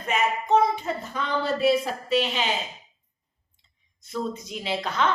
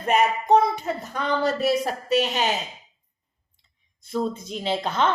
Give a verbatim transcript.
वैकुंठ धाम दे सकते हैं। सूत जी ने कहा,